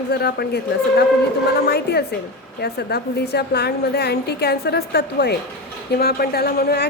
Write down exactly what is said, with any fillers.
जर आपण घेतलं, सदाफुली तुम्हाला माहिती असेल, या सदाफुलीच्या प्लांटमध्ये अँटी कॅन्सरस तत्व आहे किंवा आपण त्याला म्हणूया